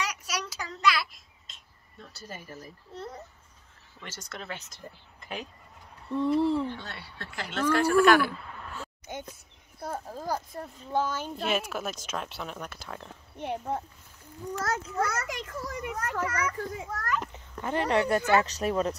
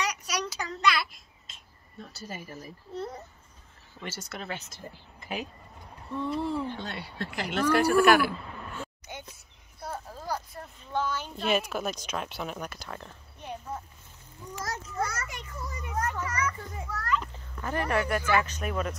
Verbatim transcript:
and come back. Not today, darling. Mm. We're just going to rest today, okay? Mm. Hello. Okay, let's go to the garden. It's got lots of lines on it. Yeah, it's got like stripes on it, like a tiger. Yeah, but what, what do they call it? It's tiger? It, I don't know if that's actually what it's